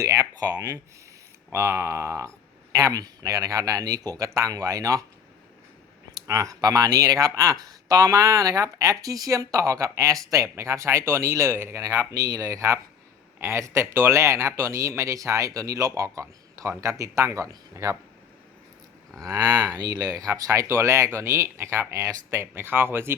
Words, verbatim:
คือแอปของแอมนะครับอันนี้ผมก็ตั้งไว้เนาะอ่ะประมาณนี้นะครับอ่ะต่อมานะครับแอปที่เชื่อมต่อกับ AirStep นะครับใช้ตัวนี้เลยนะครับนี่เลยครับ AirStep ตัวแรกนะครับตัวนี้ไม่ได้ใช้ตัวนี้ลบออกก่อนถอนการติดตั้งก่อนนะครับอ่านี่เลยครับใช้ตัวแรกตัวนี้นะครับ AirStep เข้าไปที่